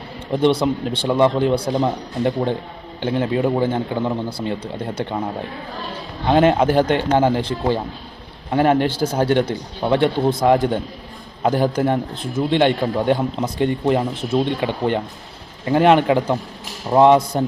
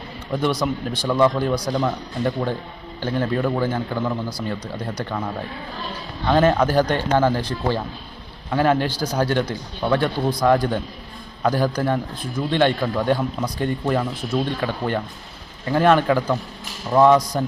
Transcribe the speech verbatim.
ഒരു ദിവസം നബി സല്ലല്ലാഹു അലൈഹി വസല്ലമ എൻ്റെ കൂടെ അല്ലെങ്കിൽ നബിയുടെ കൂടെ ഞാൻ കിടന്നുറങ്ങുന്ന സമയത്ത് അദ്ദേഹത്തെ കാണാതായി. അങ്ങനെ അദ്ദേഹത്തെ ഞാൻ അന്വേഷിക്കുകയാണ്. അങ്ങനെ അന്വേഷിച്ച സാഹചര്യത്തിൽ ഫവജത്തുഹു സാജിദൻ, അദ്ദേഹത്തെ ഞാൻ സുജൂദിലായി കണ്ടു. അദ്ദേഹം നമസ്കരിക്കുകയാണ്, സുജൂദിൽ കിടക്കുകയാണ്. എങ്ങനെയാണ് കിടത്തം? റാസൻ